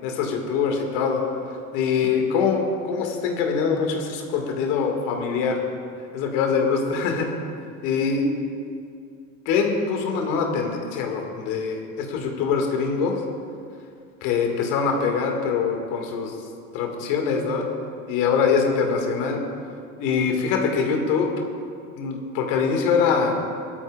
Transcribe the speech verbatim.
estos youtubers y todo, y cómo, cómo se está encaminando mucho a hacer su contenido familiar, es lo que más me gusta. Y que puso una nueva tendencia, bro, de estos youtubers gringos que empezaron a pegar, pero con sus traducciones, ¿no? Y ahora ya es internacional. Y fíjate que YouTube, porque al inicio era